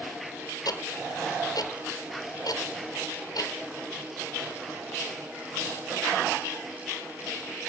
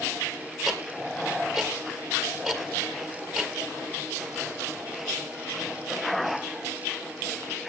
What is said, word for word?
(no speech)